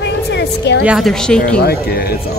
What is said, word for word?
To the scale. Yeah, they're shaking. I like it. It's